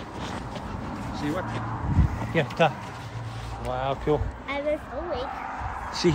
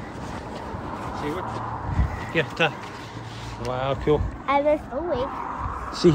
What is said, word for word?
See what? Yeah, ta. Wow, cool. I was awake. See.